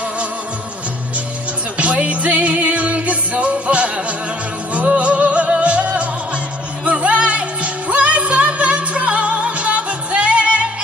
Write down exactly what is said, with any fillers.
The waiting is over. Oh,